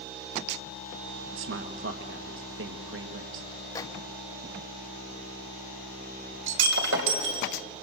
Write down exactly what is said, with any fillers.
Smile fucking at his thin green lips.